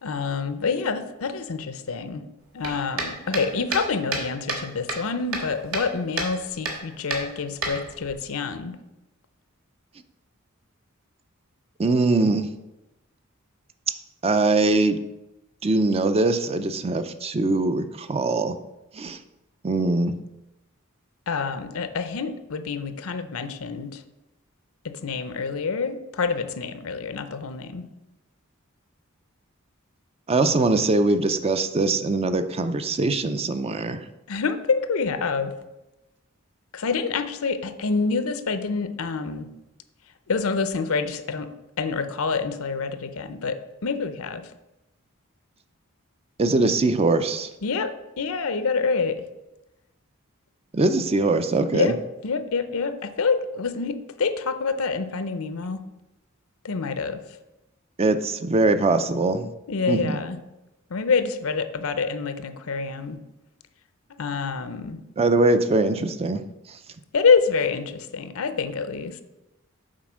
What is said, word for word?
Um, but yeah, that's, that is interesting. Um, okay, you probably know the answer to this one, but what male sea creature gives birth to its young? Mm, I do know this. I just have to recall. Mm. Um, a, a hint would be we kind of mentioned its name earlier, part of its name earlier, not the whole name. I also want to say we've discussed this in another conversation somewhere. I don't think we have. Because I didn't actually, I, I knew this, but I didn't, um, it was one of those things where I just, I don't, I didn't recall it until I read it again, but maybe we have. Is it a seahorse? Yep, yeah, you got it right. It is a seahorse, okay. Yep, yep, yep, yep. I feel like, wasn't did they talk about that in Finding Nemo? They might have. It's very possible. Yeah, yeah. Or maybe I just read it about it in like an aquarium. Um, Either way, it's very interesting. It is very interesting, I think at least.